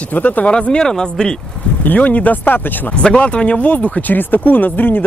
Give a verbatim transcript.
Вот этого размера ноздри, ее недостаточно. Заглатывание воздуха через такую ноздрю недостаточно.